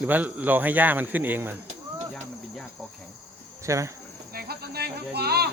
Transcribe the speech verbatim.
หรือว่ารอให้หญ้ามันขึ้นเองมันหญ้ามันเป็นหญ้าคอแข็งใช่ไหมไหนครับตำแหน่งทางขวา